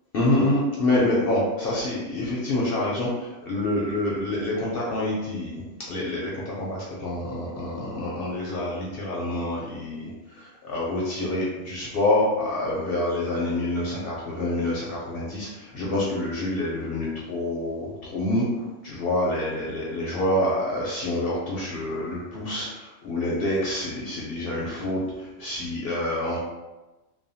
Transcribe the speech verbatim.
Mhm. Mais, mais bon, ça c'est effectivement, tu as raison. Le, le- les, les contacts ont été, les, les, les contacts en basket, on, on- on- on les a littéralement et, euh, retirés du sport euh, vers les années mille neuf cent quatre-vingts, mille neuf cent quatre-vingt-dix. Je pense que le jeu il est devenu trop, trop mou. Tu vois, les, les, les- les joueurs, euh, si on leur touche le, le pouce ou l'index, c'est c'est déjà une faute. Si euh,